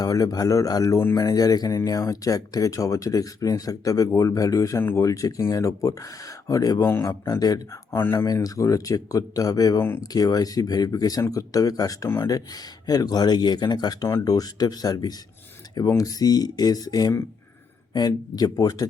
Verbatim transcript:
তাহলে ভালো। আর loan manager এখানে নেওয়া হচ্ছে এক থেকে ছ বছর এক্সপিরিয়েন্স থাকতে হবে গোল্ড ভ্যালুয়েশন গোল্ড চেকিংয়ের ওপর, এবং আপনাদের অর্নামেন্টসগুলো চেক করতে হবে এবং কেওয়াইসি ভেরিফিকেশান করতে হবে কাস্টমারের এর ঘরে গিয়ে। এখানে কাস্টমার ডোর স্টেপ সার্ভিস এবং সিএসএম এর যে পোস্ট